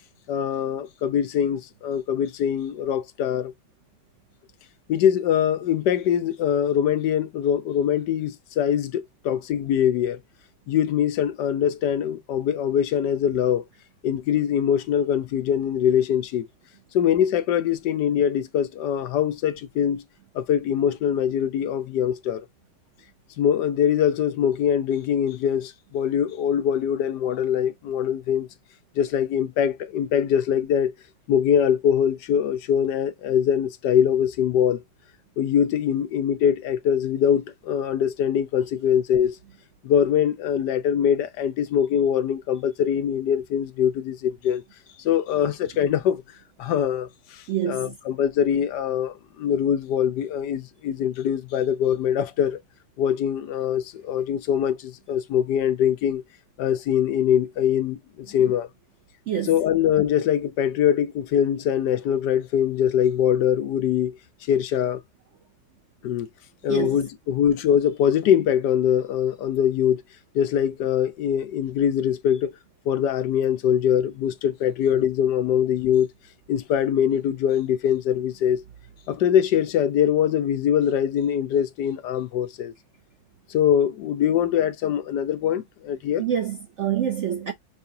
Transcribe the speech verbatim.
uh, Kabir Singh's uh, Kabir Singh Rockstar, which is uh, impact is uh, romantic, ro- romanticized toxic behavior. Youth misunderstand ob- obsession as a love, increase emotional confusion in relationships. So many psychologists in India discussed uh, how such films affect emotional maturity of youngster. Smo- uh, there is also smoking and drinking influence Bollywood, old Bollywood and modern life, modern films. Just like impact, impact just like that. Smoking alcohol show, shown as, as an style of a symbol. Youth Im- imitate actors without uh, understanding consequences. Government uh, later made anti-smoking warning compulsory in Indian films due to this influence. So uh, such kind of uh, uh, Yes. compulsory uh, rules will be, uh, is is introduced by the government after watching uh, s- watching so much uh, smoking and drinking uh, scene in in, in cinema. So, Yes. and uh, just like patriotic films and national pride films, just like Border, Uri, Shershah, mm, uh, who Yes. who shows a positive impact on the uh, on the youth, just like uh, i- increased respect for the army and soldier, boosted patriotism among the youth, inspired many to join defense services. After the Shershah, there was a visible rise in interest in armed forces. So, do you want to add some another point at here? Yes, uh, yes, yes.